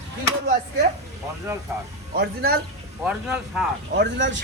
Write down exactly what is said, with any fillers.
কি গরু আজকে? অরিজিনাল ষাট। অরিজিনাল অরিজিনাল ষাট। অরিজিনাল